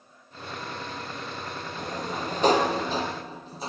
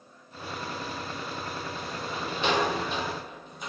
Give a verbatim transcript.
(no speech)